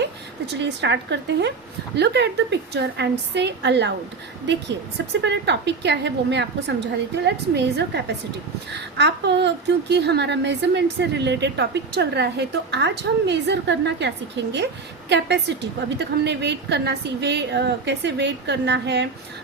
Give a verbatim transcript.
तो चलिए स्टार्ट करते हैं। Look at the picture and से अलाउड। देखिए सबसे पहले टॉपिक क्या है वो मैं आपको समझा देती हूँ। Let's major capacity. आप क्योंकि हमारा मेजरमेंट से रिलेटेड टॉपिक चल रहा है तो आज हम मेजर करना क्या सीखेंगे, कैपेसिटी को। अभी तक हमने वेट करना सी वे आ, कैसे वेट करना है,